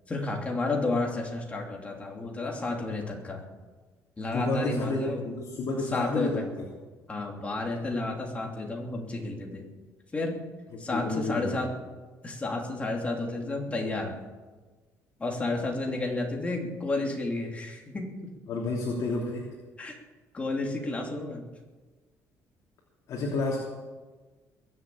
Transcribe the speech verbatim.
फिर खा के हमारा दोबारा सेशन स्टार्ट होता था, वो होता था सात बजे तक का, सुबह लगातार के ही मान साढ़े लो सुबह के सात सात बजे बजे तक। तक। हाँ, बाहर रहते लगातार सात बजे तक हम पबजी खेलते थे। फिर पबजी सात से खेलते साढ़े थे। सात सात से साढ़े सात होते थे हम तैयार, और साढ़े सात से निकल जाते थे कॉलेज के लिए। और भाई सोते कब थे? कॉलेज की क्लासों में। अच्छा, क्लास